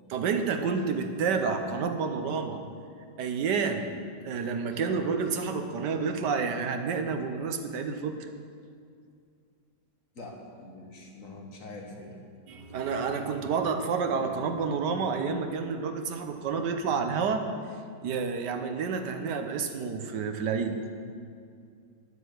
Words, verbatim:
طب انت كنت بتتابع قناة بانوراما ايام آه، لما كان الراجل صاحب القناة بيطلع يهنئنا بمناسبة عيد الفطر؟ لا، مش ما- مش عارف يعني. انا انا كنت بقعد اتفرج على قناه بانوراما ايام ما كان الراجل صاحب القناه بيطلع على الهوا ي- يعمل لنا تهنئه باسمه في في العيد.